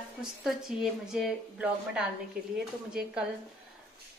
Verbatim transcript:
कुछ तो चाहिए मुझे ब्लॉग में डालने के लिए, तो मुझे कल